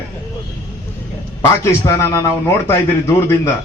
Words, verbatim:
ಪಾಕಿಸ್ತಾನನ ನಾವು ನೋಡ್ತಾ ಇದ್ದೀರಿ ದೂರದಿಂದ.